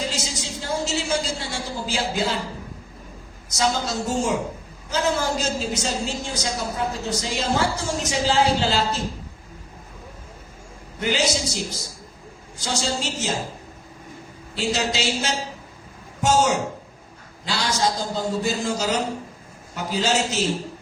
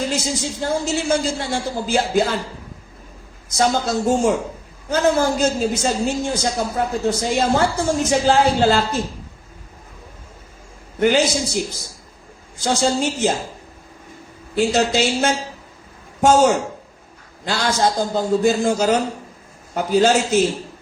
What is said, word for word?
Relationship na kung dili man gyud na nato mabiya-biyaan. Sama kang gumor. Ngano man gyud nga bisag ninyo sa kang prophet Hosea, mato man bisag laing lalaki. Relationships, social media, entertainment, power. Naa sa atong panggobyerno karon, popularity,